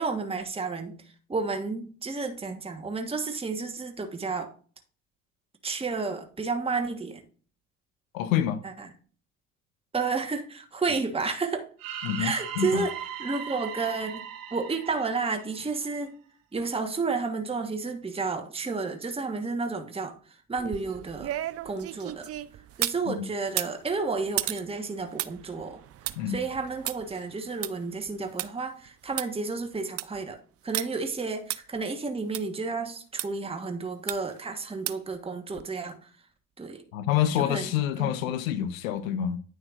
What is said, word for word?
因为我们马来西亚人，我们就是怎样讲，我们做事情就是都比较 chill，比较慢一点哦，会吗？啊，呃，会吧？嗯哼，就是明白。如果跟我遇到的啦，的确是有少数人，他们做东西是比较 chill 的，就是他们是那种比较慢悠悠的耶龙叽工作的。叽叽，可是我嗯觉得，因为我也有朋友在新加坡工作哦，所以嗯他们跟我讲的就是，如果你在新加坡的话，他们的节奏是非常快的，可能有一些，可能一天里面你就要处理好很多个 task，很多个工作这样，对，啊，他们说的就可能是他们说的是有效，对吗？